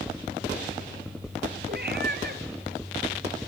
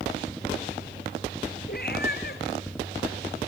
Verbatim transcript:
(no speech)